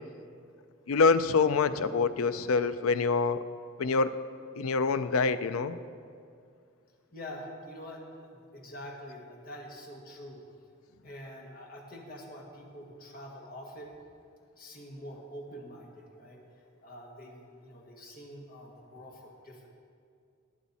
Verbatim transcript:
You learn so much about yourself when you're when you're in your own guide, you know. Yeah, you know what? Exactly. That is so true. And I I think that's why people who travel often seem more open-minded, right? Uh, they've, you know, they've seen uh, the world from different